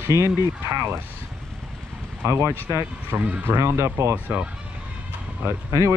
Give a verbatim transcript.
Candy Palace. I watched that from the ground up also. But anyway.